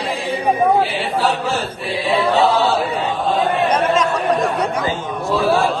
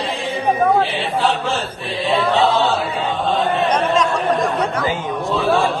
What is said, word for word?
सबसे